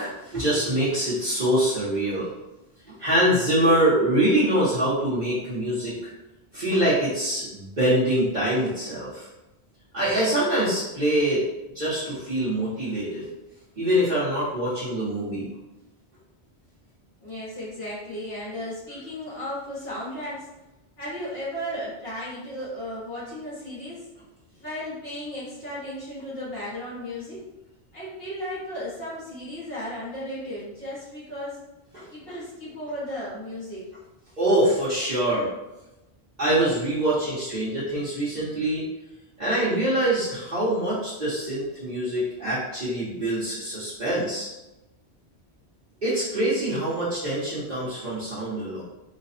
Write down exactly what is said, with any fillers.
just makes it so surreal. Hans Zimmer really knows how to make music feel like it's bending time itself. I, I sometimes play just to feel motivated, even if I'm not watching the movie. Yes, exactly. And uh, speaking of soundtracks, have you ever tried uh, watching a series while paying extra attention to the background music? I feel like uh, some series are underrated just because people skip over the music. Oh, for sure. I was rewatching Stranger Things recently and I realized how much the synth music actually builds suspense. It's crazy how much tension comes from sound alone.